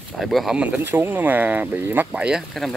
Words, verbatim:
Tại bữa hổm mình tính xuống nó mà bị mắc bẫy á, cái năm